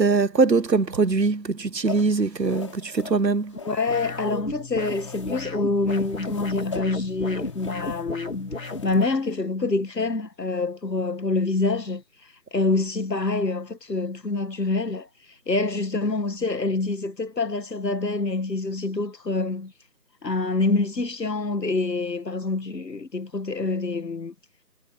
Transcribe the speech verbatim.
Euh, quoi d'autre comme produit que tu utilises et que, que tu fais toi-même? Ouais, alors en fait, c'est c'est plus au comment dire? Heu, j'ai ma, mmh, ma mère qui fait beaucoup des crèmes, heu, pour, heu, pour le visage et aussi pareil, heu, en fait, heu, tout naturel et elle justement aussi, elle elle utilisait peut-être pas de la cire d'abeille, mais elle utilise aussi d'autres, hem, un émulsifiant et par exemple du des proté heu, des, mmh